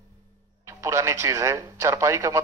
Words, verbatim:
पुरानी चीज है। चारपाई का मतलब